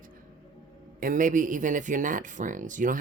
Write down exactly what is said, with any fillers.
And maybe even if you're not friends, you don't